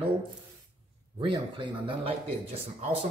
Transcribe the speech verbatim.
No rim cleaner, nothing like that. Just some awesome